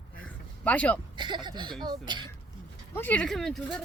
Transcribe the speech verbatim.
마셔. 같은 베이스랑. 혹시 이렇게 하면 두 사람